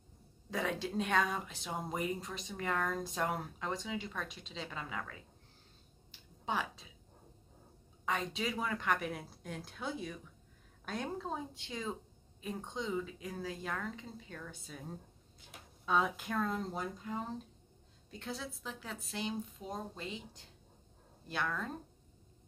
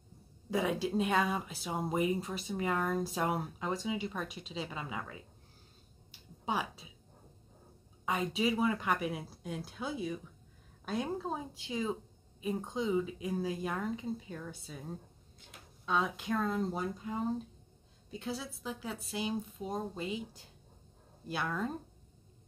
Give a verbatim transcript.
that I didn't have. So I'm waiting for some yarn. So I was going to do part two today, but I'm not ready. But I did want to pop in and, and tell you, I am going to include in the yarn comparison uh, Caron one pound, because it's like that same four weight yarn.